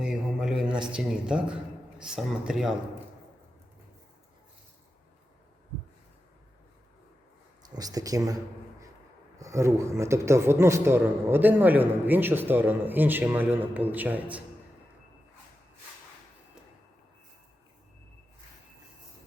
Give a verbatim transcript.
Ми його малюємо на стіні, так? Сам матеріал. Ось такими рухами. Тобто в одну сторону один малюнок, в іншу сторону інший малюнок виходить.